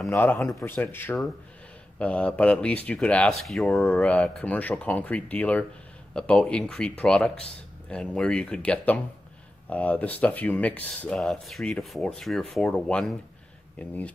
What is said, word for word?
I'm not one hundred percent sure, uh, but at least you could ask your uh, commercial concrete dealer about Increte products and where you could get them. Uh, this stuff you mix uh, three to four, three or four to one in these